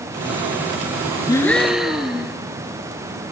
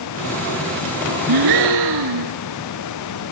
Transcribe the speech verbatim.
(no speech)